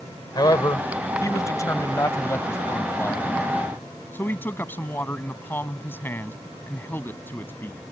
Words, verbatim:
However, he was determined not to let this pond quiet. So he took up some water in the palm of his hand and held it to its beak.